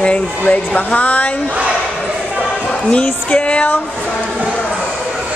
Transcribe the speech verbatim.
Hangs legs behind, knee scale.